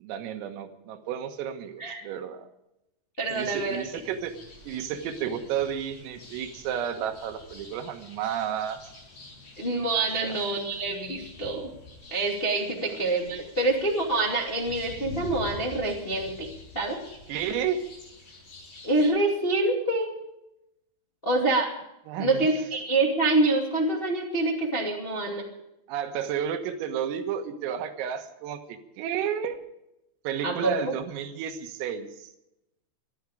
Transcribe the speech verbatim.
Daniela, no, no podemos ser amigos, de verdad. Y, dice, Perdóname, y, dices que Gassi. te, y dices que te gusta Disney, Pixar, las, las películas animadas. Moana O no, no la he visto. Es que ahí sí te quedé mal. Pero es que Moana, en mi defensa, Moana es reciente, ¿sabes? ¿qué? Es reciente. O sea, no Ay. tiene ni diez años. ¿Cuántos años tiene que salió Moana? Ah, te aseguro que te lo digo y te vas a quedar así como que, ¿qué? ¿A Película del poco? dos mil dieciséis.